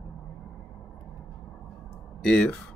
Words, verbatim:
if